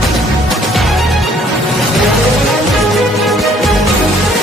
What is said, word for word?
(no speech)